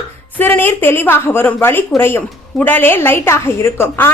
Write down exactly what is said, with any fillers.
சிறுநீர் தெளிவாக வரும், வலி குறையும், உடலே லைட்டாக இருக்கும்.